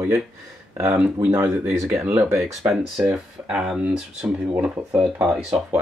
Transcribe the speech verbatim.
you. Um, we know that these are getting a little bit expensive and some people want to put third-party software